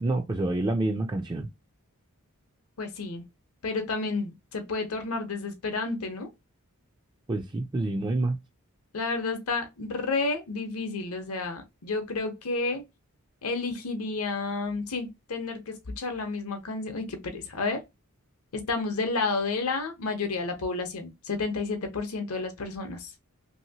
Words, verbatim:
No, pues oír la misma canción. Pues sí, pero también se puede tornar desesperante, ¿no? Pues sí, pues sí, no hay más. La verdad está re difícil, o sea, yo creo que elegiría, sí, tener que escuchar la misma canción. Uy, qué pereza. A ver, estamos del lado de la mayoría de la población, setenta y siete por ciento de las personas.